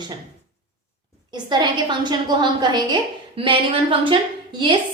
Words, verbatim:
इस तरह के फंक्शन को हम कहेंगे मैनी वन फंक्शन। ये